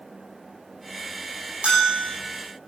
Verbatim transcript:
(no speech)